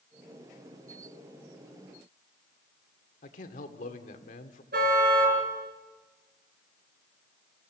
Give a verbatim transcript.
I can't help loving that man for